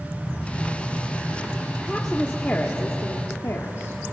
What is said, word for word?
Perhaps it is Paris that is going to Paris.